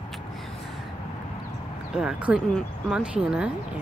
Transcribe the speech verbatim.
uh, Clinton, Montana.